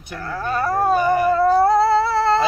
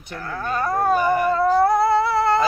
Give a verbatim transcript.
Relax.